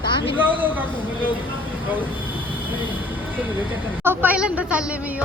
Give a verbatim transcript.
पहिल्यांदा चालले मी